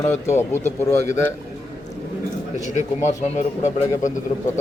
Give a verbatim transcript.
ಇವತ್ತು ಅಭೂತಪೂರ್ವವಾಗಿದೆ. H D Kumaraswamy ಅವರು ಕೂಡ ಬೆಳಗ್ಗೆ ಬಂದಿದ್ದರು.